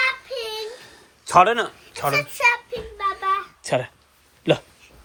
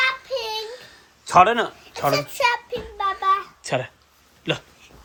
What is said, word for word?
छाड़ ना छाड़ छाड़ लो